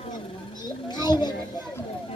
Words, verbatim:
highway